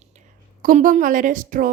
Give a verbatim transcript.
കുംഭം വളരെ സ്ട്രോങ്